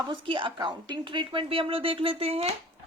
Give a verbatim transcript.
अब उसकी accounting treatment भी हम लोग देख लेते हैं।